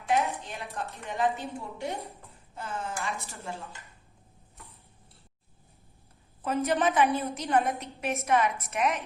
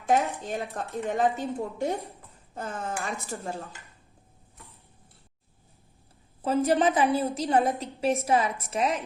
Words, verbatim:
பட்டை, ஏலக்காய் இது எல்லாத்தையும் போட்டு அரைச்சிட்டு வந்துடலாம். கொஞ்சமாக தண்ணி ஊற்றி நல்லா திக் பேஸ்ட்டாக அரைச்சிட்டேன்.